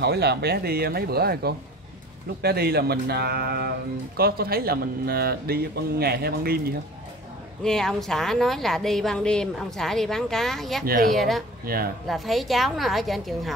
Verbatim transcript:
Hỏi là bé đi mấy bữa rồi cô? Lúc bé đi là mình à, có có thấy là mình à, đi ban ngày hay ban đêm gì không? Nghe ông xã nói là đi ban đêm, ông xã đi bán cá dắt yeah. Khuya đó yeah. Là thấy cháu nó ở trên trường học.